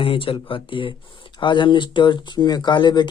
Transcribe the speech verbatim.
नहीं चल पाती है। आज हम इस टॉर्च में काले